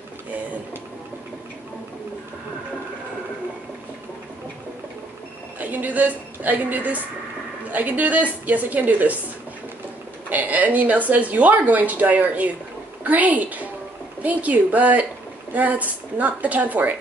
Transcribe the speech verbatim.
And I can do this. I can do this. I can do this. Yes, I can do this. And the email says, you are going to die, aren't you? Great. Thank you, but that's not the time for it.